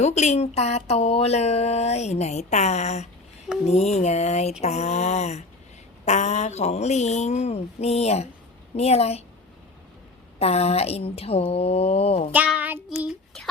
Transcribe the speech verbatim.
ลูกลิงตาโตเลยไหนตานี่ไงตาตาของลิงนี่อ่ะนี่อะไรตาอินโทตาอินโท